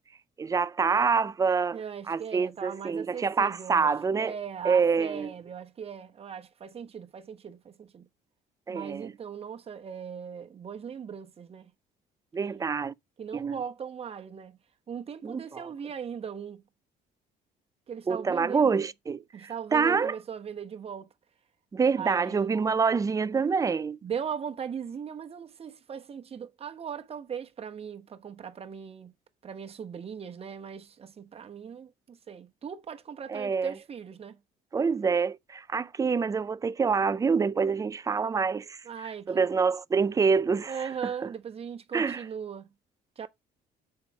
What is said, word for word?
Já estava, Eu acho que às é, já vezes, estava mais assim, já tinha acessível, eu passado, acho. né. É, a É, febre, eu acho que é. Eu acho que faz sentido, faz sentido, faz sentido. Mas é, então, nossa, é, boas lembranças, né? Que, verdade, que não menina, voltam mais, né? Um tempo não desse eu vi volta. ainda um que eles O estavam vendendo. Tamagotchi? Eles estavam vendendo, Tá, começou a vender de volta. verdade, eu vi Aí numa lojinha também. deu uma vontadezinha, mas eu não sei se faz sentido agora, talvez, pra mim, pra comprar pra mim, para minhas sobrinhas, né? Mas assim, pra mim, não, não sei. Tu pode comprar também pros teus É, filhos, né? pois é. Aqui, mas eu vou ter que ir lá, viu? Depois a gente fala mais Ai, sobre os nossos brinquedos. aham, depois a gente continua. Tchau.